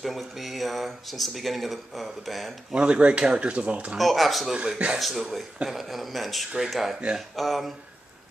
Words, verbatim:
been with me uh, since the beginning of the, uh, the band. One of the great characters of all time. Oh, absolutely, absolutely. and, a, and a mensch, great guy. Yeah. Um,